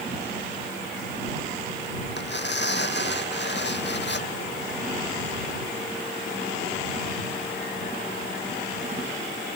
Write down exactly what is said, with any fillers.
(no speech)